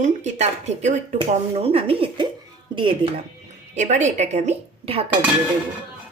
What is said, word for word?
নুন কি তার থেকেও একটু কম নুন আমি এতে দিয়ে দিলাম। এবারে এটাকে আমি ঢাকা দিয়ে দেব।